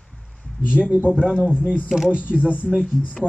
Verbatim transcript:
Ziemię pobraną w miejscowości Zasmyki